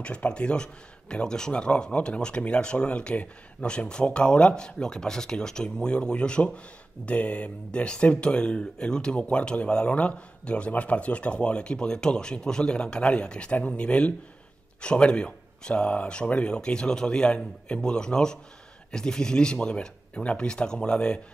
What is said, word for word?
muchos partidos, creo que es un error, ¿no? Tenemos que mirar solo en el que nos enfoca ahora. Lo que pasa es que yo estoy muy orgulloso de, de excepto el, el último cuarto de Badalona, de los demás partidos que ha jugado el equipo, de todos, incluso el de Gran Canaria, que está en un nivel soberbio, o sea, soberbio. Lo que hizo el otro día en, en Budosnós es dificilísimo de ver en una pista como la de